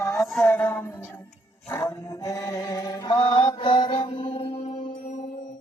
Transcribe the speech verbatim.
Mataram Vande Mataram.